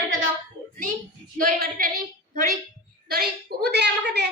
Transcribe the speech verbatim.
এটা দাও নি দই বাটিটা নি ধরি ধরি কুকু দে আমাকে দে